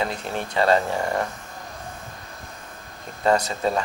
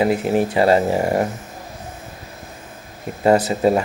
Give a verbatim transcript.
Di sini caranya, kita setelah